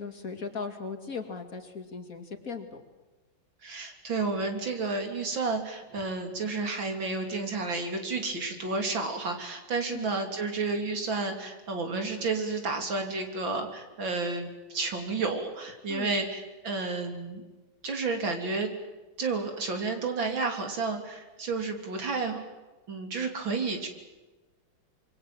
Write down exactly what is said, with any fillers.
就随着到时候计划再去进行一些变动。对，我们这个预算，呃，就是还没有定下来一个具体是多少哈。但是呢，就是这个预算，呃，我们是这次是打算这个，呃，穷游。因嗯。为，嗯，就是感觉就首先东南亚好像就是不太嗯，就是可以去